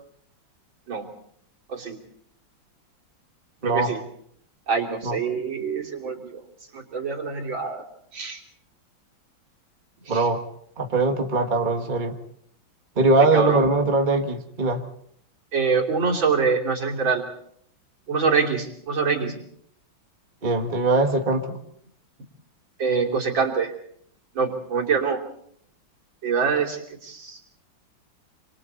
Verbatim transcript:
No, o sí, creo que No, sí. Ay, no no. sé, se me olvidó, se me está olvidando la derivada. Bro, has perdido en tu placa, bro, en serio. Derivada Ay, del logaritmo cabrón. natural de X, pila. Eh, uno sobre, no es literal. Uno sobre X, uno sobre X. Bien, derivada de secante. Eh, cosecante. No, no mentira, no. Derivada de,